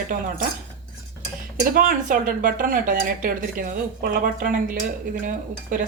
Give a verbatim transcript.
കേട്ടോ നോട്ടെ. ഇതിപ്പോൾ അൺസോൾട്ടഡ് ബട്ടറാണ് കേട്ടോ ഞാൻ ഇട്ട് എടുത്തിരിക്കുന്നത്. ഉപ്പുള്ള ബട്ടറാണെങ്കിൽ ഇതിന് ഉപ്പ്